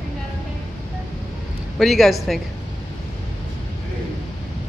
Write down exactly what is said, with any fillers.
What do you guys think?